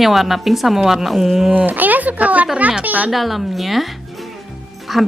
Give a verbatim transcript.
Yang warna pink sama warna ungu. Ini suka tapi warna ternyata pink. Dalamnya